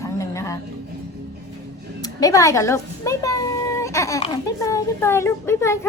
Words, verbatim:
ครั้งหนึ่งนะคะบ๊ายบายก่อนลูกบ๊ายบายอ่ะอ่ะอ่ะบ๊ายบายบ๊ายบายลูกบ๊ายบายค่ะ